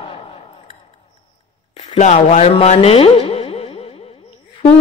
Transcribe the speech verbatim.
flower মানে